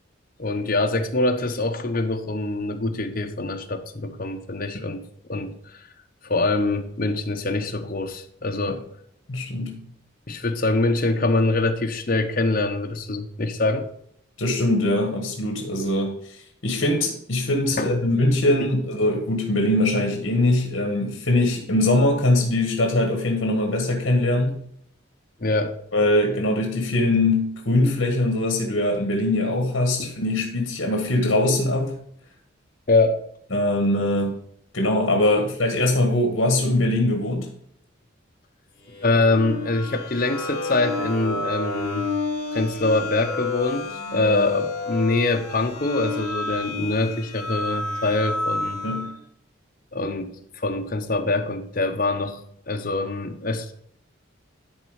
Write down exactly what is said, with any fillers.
Und ja, sechs Monate ist auch schon genug, um eine gute Idee von der Stadt zu bekommen, finde ich. Und, und vor allem München ist ja nicht so groß. Also Das stimmt. ich würde sagen, München kann man relativ schnell kennenlernen, würdest du nicht sagen? Das stimmt, ja, absolut. Also ich finde, ich finde äh, München, also gut, in Berlin wahrscheinlich eh nicht, ähm, finde ich, im Sommer kannst du die Stadt halt auf jeden Fall nochmal besser kennenlernen. Ja, Weil genau durch die vielen Grünflächen und sowas, die du ja in Berlin ja auch hast, finde ich, spielt sich einfach viel draußen ab. ja. Ähm, äh, genau, aber vielleicht erstmal, wo, wo hast du in Berlin gewohnt? Ähm, also ich habe die längste Zeit in ähm, Prenzlauer Berg gewohnt, äh, Nähe Pankow, also so der nördlichere Teil von, Ja. und von Prenzlauer Berg und der war noch, also ähm, es